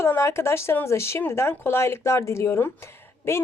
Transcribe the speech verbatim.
olan arkadaşlarımıza şimdiden kolaylıklar diliyorum. Beni